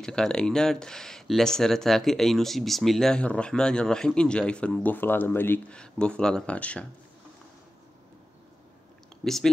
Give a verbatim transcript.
كان أي نارد لسرتاك أي نوسي بسم الله الرحمن الرحيم إن جاي فرم بو فلان ملك بو فلان بادشاه بسم الله